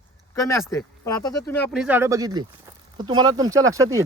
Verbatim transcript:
कमी असते. पण आता जर तुम्ही आपण ही झाडं बघितली तर तुम्हाला तुमच्या लक्षात येईल